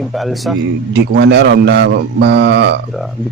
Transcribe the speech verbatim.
Palsa. Di, di ko nga na aram na ma,